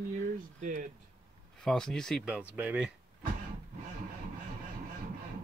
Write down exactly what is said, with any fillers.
Years dead. Fasten your seatbelts, baby.